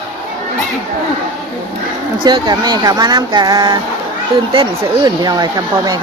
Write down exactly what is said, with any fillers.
เชื่อกับแม่เขามาน้ำกับตื่นเต้นสะอื้นพี่น้องไอ้คำพ่อแม่